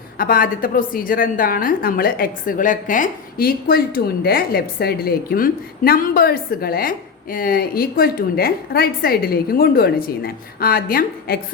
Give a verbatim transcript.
അപ്പോൾ ആദ്യത്തെ പ്രൊസീജിയർ എന്താണ്? നമ്മൾ എക്സുകളൊക്കെ ഈക്വൽ ടുവിൻ്റെ ലെഫ്റ്റ് സൈഡിലേക്കും നമ്പേഴ്സുകളെ ഈക്വൽ ടുവിൻ്റെ റൈറ്റ് സൈഡിലേക്കും കൊണ്ടുപോവാണ് ചെയ്യുന്നത്. ആദ്യം എക്സ്